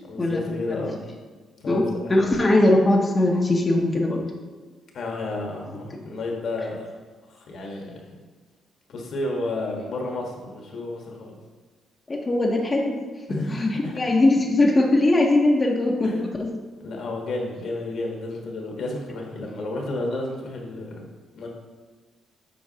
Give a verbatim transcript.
ولا في البلد؟ اه انا اصلا عايزه اروح اقعد اسمع الحشيش يوم كده برضه. آه، النايت ده يعني. بصي، هو بره مصر مش هو مصر خالص. طيب هو ده الحلو. احنا عايزين نسافر جوه ليه عايزين نفضل جوه خلاص. لا، هو جامد جامد جامد، لازم تجربي، لازم تروحي، لما لو رحت الغردقة لازم تروحي ال- النايت.